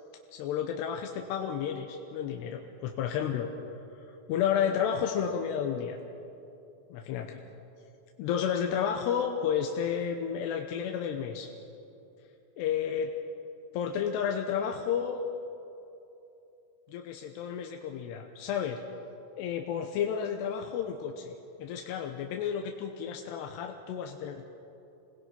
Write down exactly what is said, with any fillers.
Según lo que trabajes te pago en bienes, no en dinero. Pues por ejemplo, una hora de trabajo es una comida de un día, imagínate. Dos horas de trabajo, pues te, el alquiler del mes. Eh, por treinta horas de trabajo, yo qué sé, todo el mes de comida, ¿sabes? Eh, por cien horas de trabajo, un coche. Entonces, claro, depende de lo que tú quieras trabajar, tú vas a tener